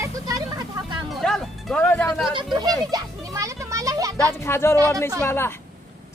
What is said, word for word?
तू कर मग हा काम चल बरो जाऊ ना तू हे विचार मला तर मला हे दात खाजर वर नाही मला